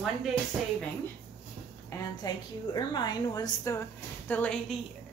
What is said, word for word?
One day saving, and thank you. Ermine was the the lady